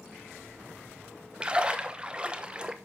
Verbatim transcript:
(no speech)